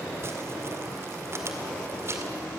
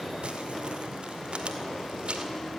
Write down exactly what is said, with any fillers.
(no speech)